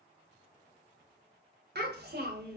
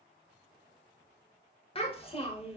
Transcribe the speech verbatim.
Ten.